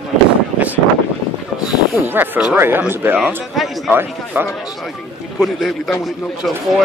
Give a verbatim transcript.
Oh, referee, that was a bit hard. Aye, fun. Put it there, we don't want it knocked off.